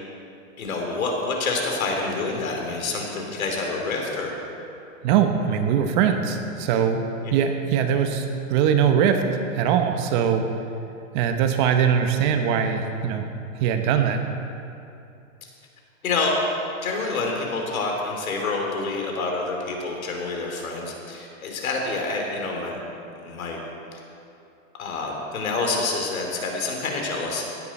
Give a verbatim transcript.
You know, what what justified him doing that? I mean, is something did you guys have a rift or No, I mean, we were friends. So, yeah, yeah, yeah, there was really no rift at all. So, and that's why I didn't understand why, you know, he had done that. you know, generally when people talk unfavorably about other people, generally their friends, it's got to be, I, you know, my my uh, analysis is that it's got to be some kind of jealousy.